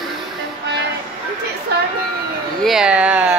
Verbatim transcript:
Yeah.